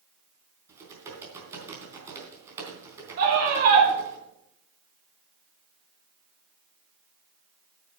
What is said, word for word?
(no speech)